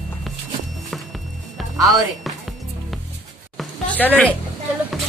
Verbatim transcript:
आओ रे, चलो रे।